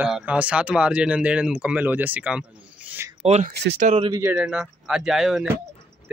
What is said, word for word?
हाँ सत्त वार जेह्ड़े देने मुकम्मल हो जासी काम। और सिस्टर और भी जेह्ड़े ना अज आए हुए ने